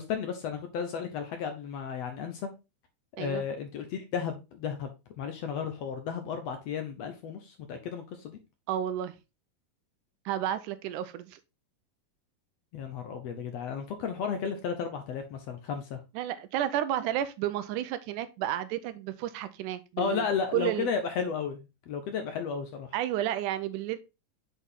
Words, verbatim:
استني بس انا كنت عايز اسالك على حاجه قبل ما يعني انسى. ايوه. آه، انت قلتي دهب دهب معلش انا غير الحوار، دهب اربع ايام بألف ونص، متاكده من القصه دي؟ اه والله، هبعت لك الاوفرز. يا نهار ابيض يا جدعان، انا مفكر الحوار هيكلف تلاتة اربعة آلاف مثلا خمسة. لا لا، تلاتة اربعة آلاف بمصاريفك هناك، بقعدتك، بفسحك هناك، اه لا لا، بكل لو كده ال... يبقى حلو قوي، لو كده يبقى حلو قوي صراحه. ايوه، لا يعني بالليل.